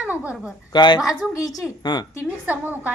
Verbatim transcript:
मग बरोबर काय भाजून घ्यायची ती मिक्सर मधून